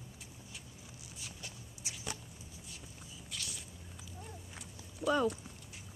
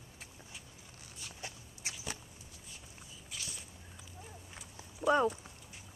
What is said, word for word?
Whoa.